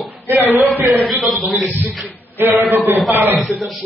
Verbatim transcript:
Et alors, Père, Dieu donne donner les secrets. Et alors, on prépare, c'est un choix.